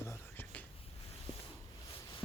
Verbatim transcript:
이렇게.